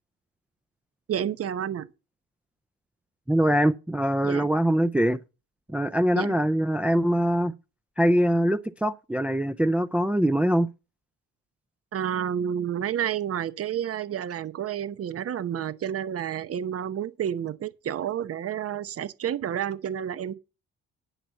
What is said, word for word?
Dạ em chào anh ạ. Hello em, ờ, Dạ, lâu quá không nói chuyện. Ờ, anh nghe dạ. nói là ờ, em ờ, hay ờ, lướt TikTok, dạo này trên đó có gì mới không? À, mấy nay ngoài cái ờ, giờ làm của em thì nó rất là mệt cho nên là em ờ, muốn tìm một cái chỗ để ờ, xả stress đồ đó anh cho nên là em